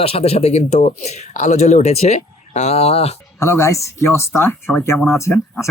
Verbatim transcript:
সাথে সাথে কিন্তু আলো জ্বলে উঠেছে। হ্যালো গাইস, কি অবস্থা? সবাই কেমন আছেন? আশা